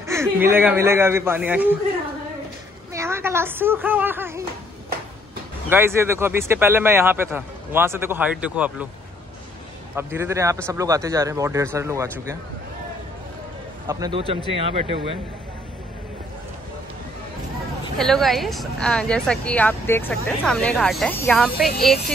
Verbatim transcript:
मिलेगा मिलेगा अभी पानी आके। यहाँ का ग्लास सूखा हुआ है। गाइस ये देखो, अभी इसके पहले मैं यहाँ पे था, वहाँ से देखो हाइट देखो आप लोग। अब धीरे धीरे यहाँ पे सब लोग आते जा रहे हैं, बहुत ढेर सारे लोग आ चुके हैं। अपने दो चमचे यहाँ बैठे हुए हैं। हेलो गाइस, जैसा कि आप देख सकते हैं सामने घाट है। यहाँ पे एक चीज